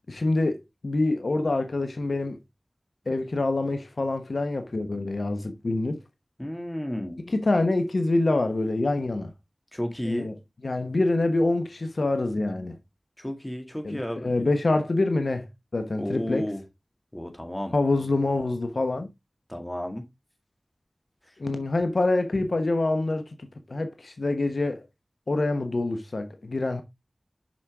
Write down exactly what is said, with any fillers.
Şimdi bir orada arkadaşım benim ev kiralama işi falan filan yapıyor böyle yazlık günlük. Hmm, İki tane ikiz villa var böyle yan yana. çok iyi. Ee, yani birine bir on kişi sığarız yani. Çok iyi. Çok iyi abi. Ee, beş artı bir mi ne? Zaten triplex. Oo. O tamam. Havuzlu mavuzlu falan. Tamam. Hmm, Hani paraya kıyıp acaba onları tutup hep kişide gece oraya mı doluşsak? Giren